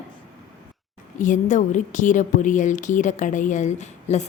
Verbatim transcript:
எந்த ஒரு கீரை பொரியல், கீரை கடையல் இல்லை